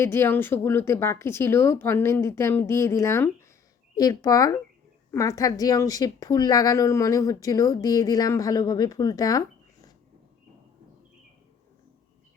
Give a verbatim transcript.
যে অংশগুলোতে বাকি ছিল ফন্ডেন্ট দিতে আমি দিয়ে দিলাম। এরপর মাথার যে অংশে ফুল লাগানোর মনে হচ্ছিল দিয়ে দিলাম ভালোভাবে ফুলটা।